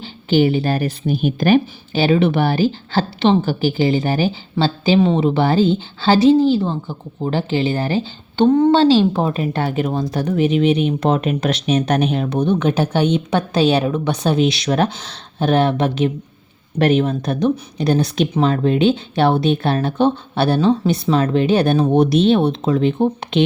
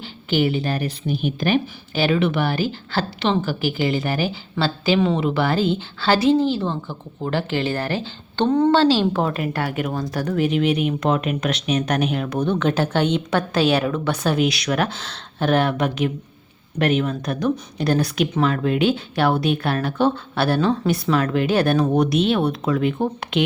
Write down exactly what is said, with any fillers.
ಕೇಳಿದ್ದಾರೆ ಸ್ನೇಹಿತರೆ. ಎರಡು ಬಾರಿ ಹತ್ತು ಅಂಕಕ್ಕೆ ಕೇಳಿದ್ದಾರೆ, ಮತ್ತು ಮೂರು ಬಾರಿ ಹದಿನೈದು ಅಂಕಕ್ಕೂ ಕೂಡ ಕೇಳಿದ್ದಾರೆ. ತುಂಬಾ ಇಂಪಾರ್ಟೆಂಟ್ ಆಗಿರುವಂಥದ್ದು, ವೆರಿ ವೆರಿ ಇಂಪಾರ್ಟೆಂಟ್ ಪ್ರಶ್ನೆ ಅಂತಲೇ ಹೇಳ್ಬೋದು. ಘಟಕ ಇಪ್ಪತ್ತ ಎರಡು ಬಸವೇಶ್ವರ ರ ಬಗ್ಗೆ ಬರೆಯುವಂಥದ್ದು. ಇದನ್ನು ಸ್ಕಿಪ್ ಮಾಡಬೇಡಿ, ಯಾವುದೇ ಕಾರಣಕ್ಕೂ ಅದನ್ನು ಮಿಸ್ ಮಾಡಬೇಡಿ, ಅದನ್ನು ಓದಿಯೇ ಓದ್ಕೊಳ್ಬೇಕು.